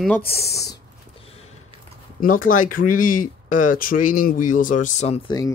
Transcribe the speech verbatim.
Not, not like really uh, training wheels or something.